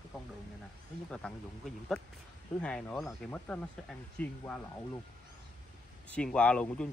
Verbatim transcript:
cái con đường này nè, thứ nhất là tận dụng cái diện tích, thứ hai nữa là cây mít đó, nó sẽ ăn xuyên qua lộ luôn, xuyên qua luôn của chú